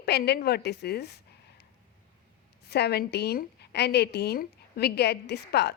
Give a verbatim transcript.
pendant vertices seventeen and eighteen, we get this path.